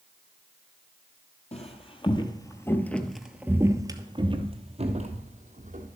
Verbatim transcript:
(no speech)